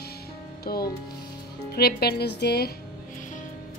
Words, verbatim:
তো crepe bandage দিয়ে